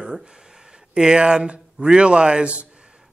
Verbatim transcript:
and realize